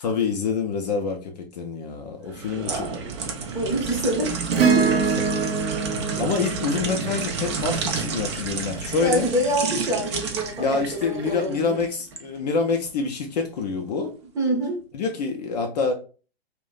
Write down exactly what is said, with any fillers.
Tabii izledim Rezervuar Köpeklerini ya. O film çok... O ikisi. Ama ilk uzun metrajı tek mantıksız yaptım ben. Şöyle... Ben de yapmış yani. Ya işte Mira, Miramax, Miramax diye bir şirket kuruyor bu. Hı hı. Diyor ki hatta